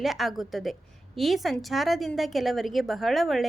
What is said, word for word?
ಆಗುತ್ತದೆ. ಈ ಸಂಚಾರದಿಂದ ಕೆಲವರಿಗೆ ಬಹಳ ಒಳ್ಳೆಯ